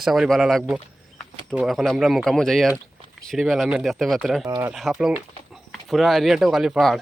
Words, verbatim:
আশা করি ভালো লাগবো। তো এখন আমরা মোকামো যাই আর সিঁড়ি বেলা আমি দেখতে পাত্রা আর হাফলং পুরা এরিয়াটাও খালি পাহাড়।